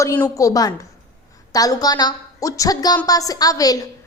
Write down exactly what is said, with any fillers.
ચોરીનું કૌભાંડ. તાલુકાના ઉચ્છદ ગામ પાસે આવેલ